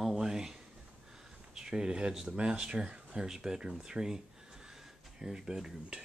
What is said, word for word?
hallway. Straight ahead's the master. There's bedroom three. Here's bedroom two.